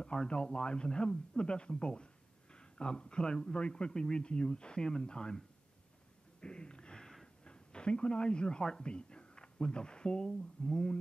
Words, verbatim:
our adult lives and have the best of both. Um, could I very quickly read to you Salmon Time? Synchronize your heartbeat with the full moon